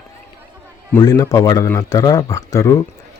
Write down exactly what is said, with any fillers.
ಮುಳ್ಳಿನ ಪವಾಡದ ನಂತರ ಭಕ್ತರು